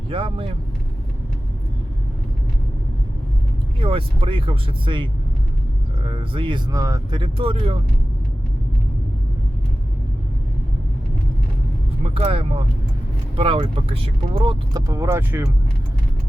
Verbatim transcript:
ями. І ось, приїхавши цей е, заїзд на територію, вмикаємо правий показчик повороту та поворачуємо